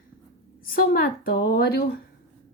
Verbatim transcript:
somatório